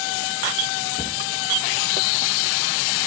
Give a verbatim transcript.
(no speech)